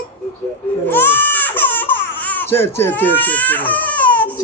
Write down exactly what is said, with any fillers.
சரி சரி சரி சரி சரி